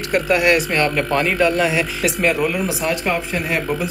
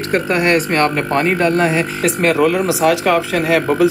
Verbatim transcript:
करता है। इसमें आपने पानी डालना है। इसमें रोलर मसाज का ऑप्शन है, बबल